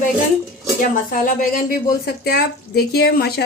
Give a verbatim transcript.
बैगन या मसाला बैगन भी बोल सकते हैं आप। देखिए माशा